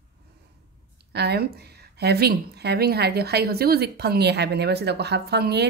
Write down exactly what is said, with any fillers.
I am having having high high hojik hojik phange haibane ba sida ko have phange